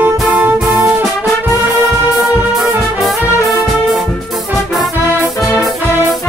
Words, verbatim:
(no speech)